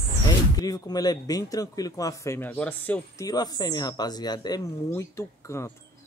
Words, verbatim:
É incrível como ele é bem tranquilo com a fêmea. Agora, se eu tiro a fêmea, rapaziada, é muito canto.